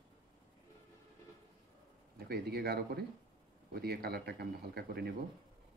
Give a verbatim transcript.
দেখো এদিকে গাঢ় করে ওইদিকে কালারটাকে আমরা হালকা করে নেব।